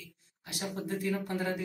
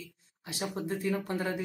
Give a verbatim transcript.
अशा पद्धतीनं पंधरा दिवस